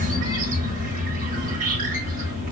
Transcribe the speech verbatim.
(no speech)